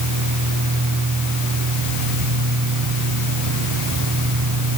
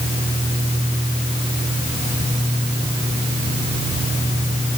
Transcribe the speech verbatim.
(no speech)